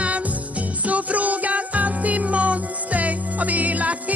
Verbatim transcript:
Så frågar alltid monster och vill att